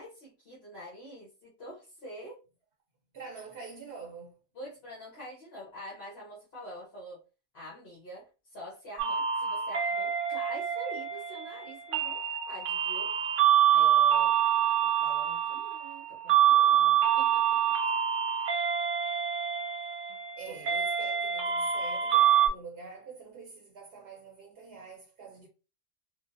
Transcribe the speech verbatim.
esse aqui do nariz e torcer. Pra não cair de novo. Putz, pra não cair de novo. Ah, mas a moça falou, ela falou, ah, amiga, só se, arran... se você arrancar isso aí do seu nariz com vontade, viu? Aí, ó, não fala muito não, hein? Tô confiando. É, eu espero que dê tudo certo, que ele fique no lugar, porque você não precisa gastar mais noventa reais por causa de